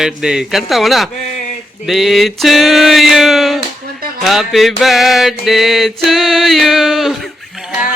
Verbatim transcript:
birthday. Kanta mo na. Day to you. Happy birthday to you.